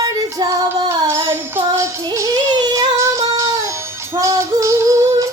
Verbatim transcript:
যাওয়ার পথে আমার ফাগুন